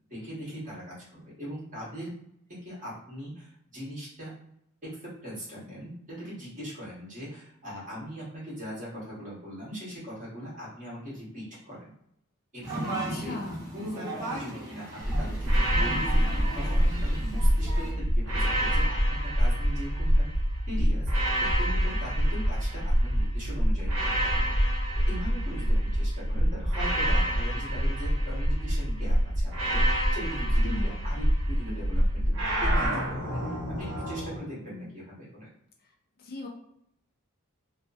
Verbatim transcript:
দেখে, দেখেই তারা কাজ করবে এবং তাদের থেকে আপনি জিনিসটা acceptance টা নেন। তাদেরকে জিজ্ঞেস করেন যে, আ আমি আপনাকে যা, যা কথাগুলা বললাম সে, সে কথাগুলা আপনি আমাকে রিপিট করেন। এভাবে করে আচ্ছা। বুঝতে পারবেন যে কিনা আপনি তাদেরকে যে বলতেছেন, তখন তাদের মস্তিষ্কের মধ্যে গেঁথে যাবে যে আপনার কাজ নিয়ে যেরকমটা সিরিয়াস, ঠিক তেমনি করে তাদেরকেও কাজটা আপনার নির্দেশনা অনুযায়ী করতে হবে। এভাবে করে যদি আপনি চেষ্টা করেন তাহলে হয়তোবা দেখা যাবে যে তাদের যে কমিউনিকেশন গ্যাপ আছে আপনাদের, সেগুলো ধীরে, ধীরে আরেকটু কিন্তু ডেভেলপমেন্ট এর দিকে এগিয়ে যাবে। আপনি একটু চেষ্টা করে দেখবেন নাকি এভাবে করে? জি, অ